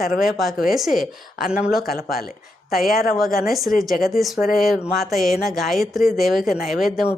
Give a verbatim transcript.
కరివేపాకు వేసి అన్నంలో కలపాలి. తయారవ్వగానే శ్రీ జగదీశ్వరి మాత అయిన గాయత్రీ దేవికి నైవేద్యం